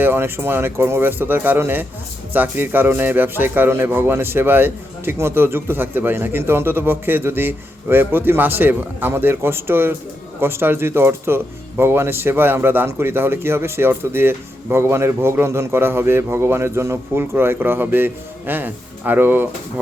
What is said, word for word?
অনেক সময় অনেক কর্মব্যস্ততার কারণে, চাকরির কারণে, ব্যবসায়িক কারণে ভগবানের সেবায় ঠিকমতো যুক্ত থাকতে পারি না। কিন্তু অন্ততপক্ষে যদি প্রতি মাসে আমাদের কষ্ট কষ্টার্জিত অর্থ ভগবানের সেবায় আমরা দান করি, তাহলে কি হবে, সেই অর্থ দিয়ে ভগবানের ভোগ রন্ধন করা হবে, ভগবানের জন্য ফুল ক্রয় করা হবে, হ্যাঁ, আরও